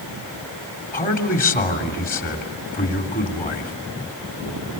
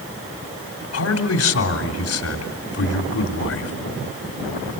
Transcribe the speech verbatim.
Heartily sorry, he said, for your good wife.